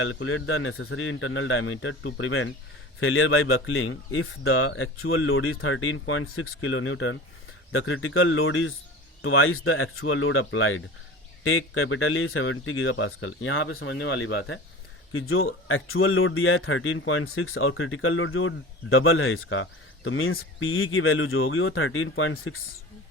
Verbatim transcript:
Calculate the necessary internal diameter to prevent failure by buckling. If the actual load is thirteen point six kilonewton, the critical load is twice the actual load applied. Take capital E seventy gigapascal. यहाँ पे समझने वाली बात है कि जो actual load दिया है थर्टीन पॉइंट सिक्स और क्रिटिकल लोड जो डबल है इसका, तो मीन्स पीई की वैल्यू जो होगी वो थर्टीन पॉइंट सिक्स